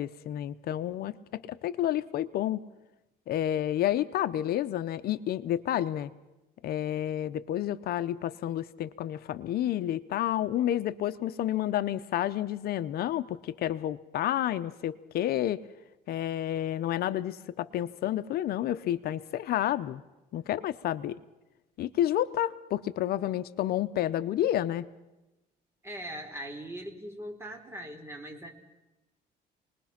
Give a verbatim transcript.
esse, né, então a a até aquilo ali foi bom. Eh, e aí tá, beleza, né, e e detalhe, né, eh, depois de eu estar ali passando esse tempo com a minha família e tal, um mês depois começou a me mandar mensagem dizendo: "Não, porque quero voltar e não sei o quê, eh, não é nada disso que você tá pensando", eu falei: "Não, meu filho, tá encerrado, não quero mais saber". E quis voltar, porque provavelmente tomou um pé da guria, né. É, aí ele quis voltar atrás, né, mas a